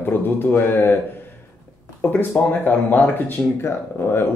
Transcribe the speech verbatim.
O produto é o principal, né, cara? O marketing, cara,